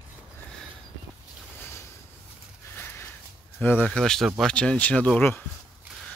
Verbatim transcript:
Evet arkadaşlar, bahçenin içine doğru